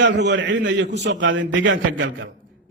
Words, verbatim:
ragoo celinaya ku soo qaadeen deegaanka galgal